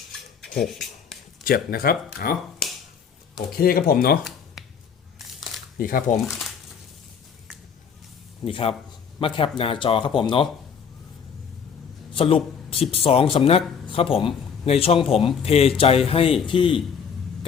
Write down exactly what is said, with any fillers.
หกเจ็ดนะครับเอาโอเคครับผมเนาะนี่ครับผมนี่ครับมาแคปหน้าจอครับผมเนาะสรุปสิบสองสำนักครับผมในช่องผมเทใจให้ที่